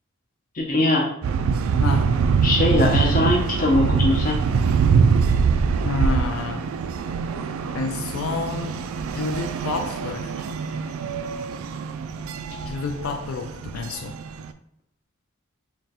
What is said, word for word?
Dünya, Ha, şey ya en son hangi kitabı okudun sen? ha. En son Judith Butler. Judith Butler okudum en son.